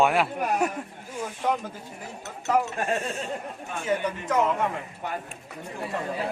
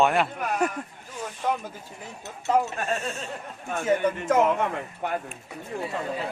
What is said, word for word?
Hỏi à?